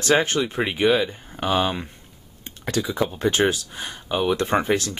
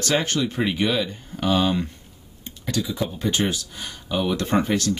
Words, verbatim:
It's actually pretty good. Um, I took a couple pictures uh, with the front-facing